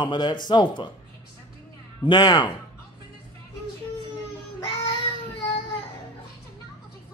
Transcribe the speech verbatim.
of that sofa. Now.